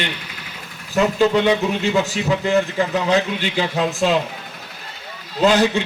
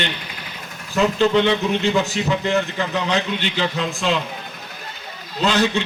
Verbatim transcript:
ਸਭ ਤੋਂ ਪਹਿਲਾਂ ਗੁਰੂ ਦੀ ਬਖਸ਼ੀ ਫਤਿਹ ਅਰਜ਼ ਕਰਦਾ। ਵਾਹਿਗੁਰੂ ਜੀ ਕਾ ਖਾਲਸਾ ਵਾਹਿਗੁਰੂ